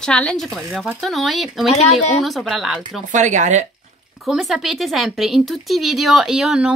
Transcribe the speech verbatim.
challenge come abbiamo fatto noi, lo metterli uno sopra l'altro, fare gare. Come sapete sempre in tutti i video io non